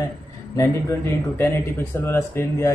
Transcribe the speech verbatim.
nineteen twenty into ten eighty pixel वाला screen दिया